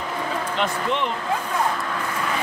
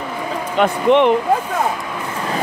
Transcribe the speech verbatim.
Let's go!